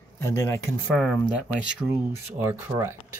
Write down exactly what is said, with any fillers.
and then I confirm that my screws are correct.